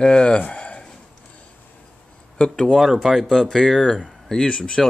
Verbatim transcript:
Uh, hooked the water pipe up here. I used some silicone